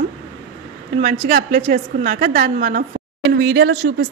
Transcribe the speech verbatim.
నేను మంచిగా అప్లై చేసుకున్నాక దాన్ని మనం నేను వీడియోలో చూపిస్తాను